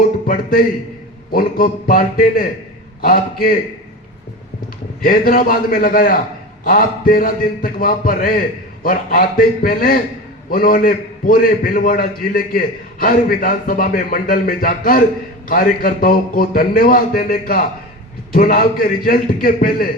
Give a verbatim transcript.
Vote पड़ते ही उनको party ने आपके हैदराबाद में लगाया। आप तेरह दिन तक वहां पर रहे और आते ही पहले उन्होंने पूरे भीलवाड़ा जिले के हर विधानसभा में मंडल में जाकर कार्यकर्ताओं को धन्यवाद देने का, चुनाव के रिजल्ट के पहले